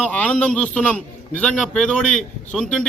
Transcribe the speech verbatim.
ఆనందం చూస్తున్నాం. నిజంగా పేదోడి సొంతింటి